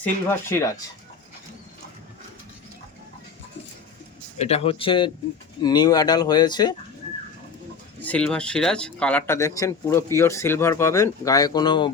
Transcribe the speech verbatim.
Silver Siraj, এটা হচ্ছে new adult হয়েছে সিলভার সিরাজ। কালারটা দেখছেন পুরো পিওর সিলভার পাবেন, গায়ে কোনো